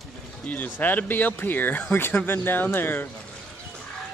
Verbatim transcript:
You just had to be up here. We could have been down there.